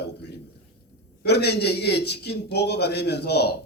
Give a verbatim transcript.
그런데 이제 이게 치킨 버거가 되면서